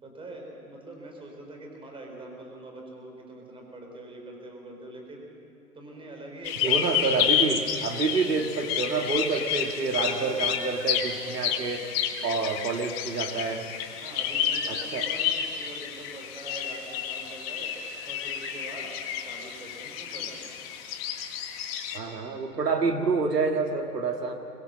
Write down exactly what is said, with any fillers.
पता है, मतलब मैं सोच रहा था कि तुम्हारा एग्जाम्पल दूंगा बच्चों को कि तुम इतना पढ़ते हो, ये करते हो, वो करते हो, लेकिन तुमने अलग ही एक वो ना सर, अभी भी अभी भी देख सकते हो ना, बोल सकते हैं कि रात भर काम करता है दुनिया के और कॉलेज से जाता है। अच्छा हाँ हाँ, वो थोड़ा भी इम्प्रूव हो जाएगा सर, थोड़ा सा